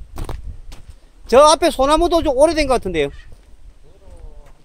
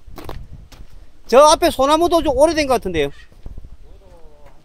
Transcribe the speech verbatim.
저 앞에 소나무도 좀 오래된 것 같은데요.